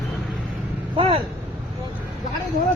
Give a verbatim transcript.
sir গাড়ি ধরে